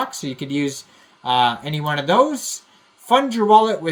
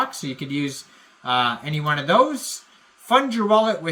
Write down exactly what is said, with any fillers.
So you could use uh, any one of those. Fund your wallet with